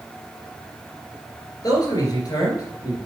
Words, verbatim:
Those are easy terms.